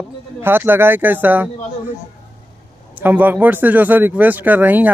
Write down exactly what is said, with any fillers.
हाथ लगाए कैसा। हम वक्फ बोर्ड से जो सर रिक्वेस्ट कर रही हैं